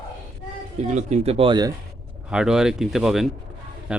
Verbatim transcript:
এগুলো কিনতে পাওয়া যায়, হার্ডওয়্যারে কিনতে পাবেন।